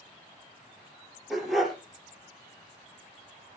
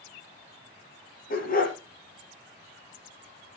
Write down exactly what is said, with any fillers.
(no speech)